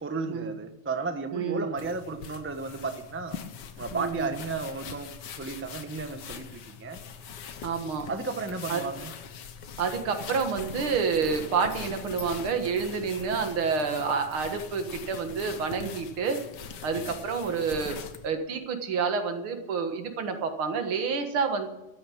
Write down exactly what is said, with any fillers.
பொருளுங்க ம். அது. ஸோ அதனால அது எப்படி எவ்வளோ ம். மரியாதை குடுக்கணுன்றது வந்து பார்த்தீங்கன்னா, உங்க பாட்டி ம். அருமையா உங்களுக்கும் சொல்லியிருக்காங்க. நீங்களும் எனக்கு சொல்லிட்டு இருக்கீங்க. ஆமா. அதுக்கப்புறம் என்ன அது பண்ணுவாங்க? அதுக்கப்புறம் வந்து பாட்டி என்ன பண்ணுவாங்க, எழுந்து நின்னு அந்த அ அடுப்பு கிட்ட வந்து வணங்கிட்டு, அதுக்கப்புறம் ஒரு அ தீக்குச்சியால வந்து இப்போ இது பண்ண பாப்பாங்க. லேசா வந்து